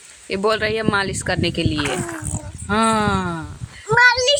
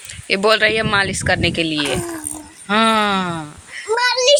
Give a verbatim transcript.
ये बोल रही है मालिश करने के लिए। हाँ मालिश